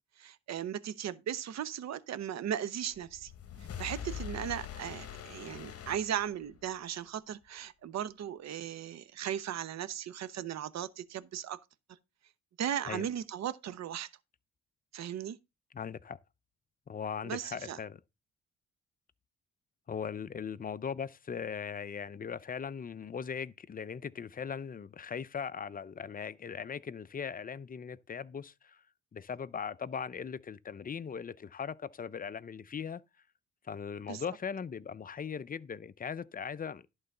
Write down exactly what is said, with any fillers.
آآ ما تتيبّسش وفي نفس الوقت ما ما أذيش نفسي. فحتّة إن أنا آآ يعني عايزة أعمل ده عشان خاطر برضه آآ خايفة على نفسي وخايفة إن العضلات تتيبّس أكتر، ده أيوه، عامل لي توتُّر لوحده، فاهمني؟ عندِك حق، هو عندِك بس حق ف فعلًا. هو ال الموضوع بس آه، يعني بيبقى فعلًا مُزعج، لإن أنتِ بتبقي فعلًا خايفة على الأما الأماكن اللي فيها آلام دي من التيبُّس، بسبب ع طبعًا قِلّة التمرين وقِلّة الحركة بسبب الآلام اللي فيها، فالموضوع بالضبط. فعلًا بيبقى مُحيّر جدًا، أنتِ عايزة ت عايزة